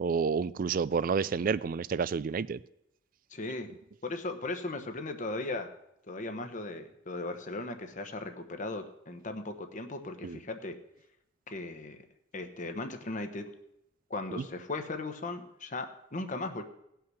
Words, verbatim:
o incluso por no descender, como en este caso el United. Sí, por eso, por eso me sorprende todavía, todavía más lo de, lo de Barcelona, que se haya recuperado en tan poco tiempo, porque mm. fíjate que este, el Manchester United, cuando mm. se fue Ferguson, ya nunca más